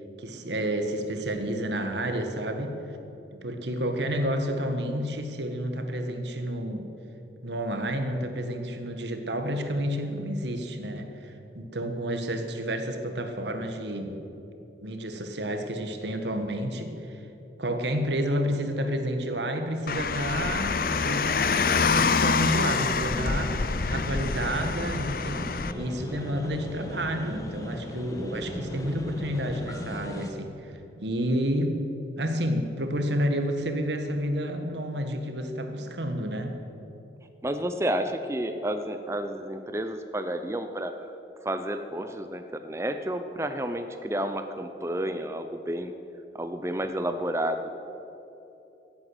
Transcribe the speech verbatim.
que se, eh, se especializa na área, sabe? Porque qualquer negócio atualmente, se ele não está presente no, no online, não está presente no digital, praticamente ele não existe, né? Então, com essas diversas plataformas de mídias sociais que a gente tem atualmente, qualquer empresa ela precisa estar presente lá e precisa estar principalmente lá, precisa estar atualizada, enfim, e isso demanda de trabalho. Então, acho que eu acho que isso tem muita oportunidade nessa área, assim. E assim, proporcionaria você viver essa vida nômade que você está buscando, né? Mas você acha que as, as empresas pagariam para fazer posts na internet ou para realmente criar uma campanha, algo bem, algo bem mais elaborado?